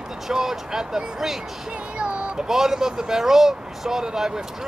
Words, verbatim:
The charge at the breech. The bottom of the barrel, you saw that I withdrew.